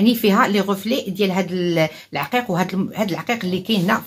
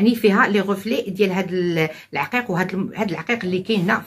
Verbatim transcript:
يعني فيها لي غوفلي ديال هاد العقيق وهاد هاد العقيق اللي كاين هنا